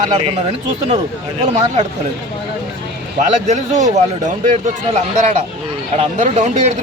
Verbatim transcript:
మాట్లాడుతున్నారని చూస్తున్నారు, వాళ్ళు మాట్లాడుతలేదు. వాళ్ళకి తెలుసు వాళ్ళు డౌన్ టు ఎర్త్ వచ్చిన వాళ్ళు అందరూ ఆడ ఆడ అందరూ డౌన్ టు ఎర్త్